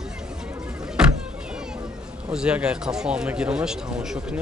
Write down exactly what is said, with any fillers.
o'zi یک قفا میگیرمش تماشا کنید.